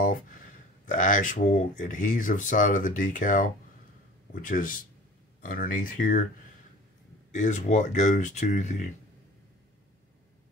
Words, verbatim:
off the actual adhesive side of the decal, which is underneath here, is what goes to the